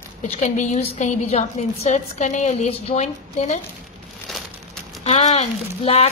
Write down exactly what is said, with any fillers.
which can be used कहीं भी जो आपने inserts करने या lace joint देना है, and black